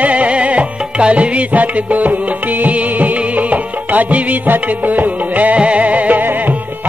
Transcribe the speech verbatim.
कल भी सतगुरु सी, अज भी सतगुरु है।